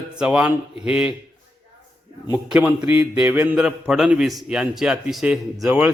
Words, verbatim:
चव्हाण हे मुख्यमंत्री देवेंद्र फडणवीस यांचे अतिशय जवळ